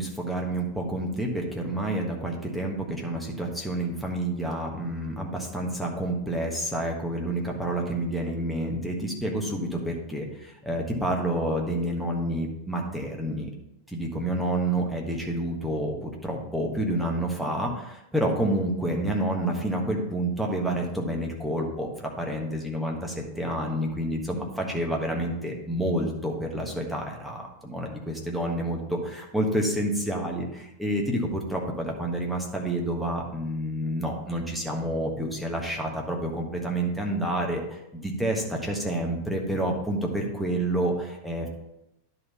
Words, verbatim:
sfogarmi un po' con te perché ormai è da qualche tempo che c'è una situazione in famiglia mh, abbastanza complessa, ecco, che è l'unica parola che mi viene in mente e ti spiego subito perché. Eh, ti parlo dei miei nonni materni. Ti dico, mio nonno è deceduto purtroppo più di un anno fa, però comunque mia nonna fino a quel punto aveva retto bene il colpo, fra parentesi novantasette anni, quindi insomma faceva veramente molto per la sua età, era insomma una di queste donne molto molto essenziali e ti dico purtroppo poi da quando è rimasta vedova, mh, no, non ci siamo più, si è lasciata proprio completamente andare, di testa c'è sempre, però appunto per quello è